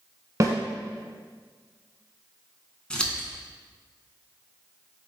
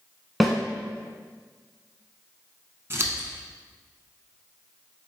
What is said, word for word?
(no speech)